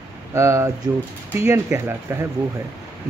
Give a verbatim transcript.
जो T N कहलाता है वो है